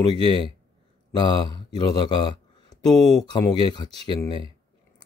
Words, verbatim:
모르게 나 이러다가 또 감옥에 갇히겠네.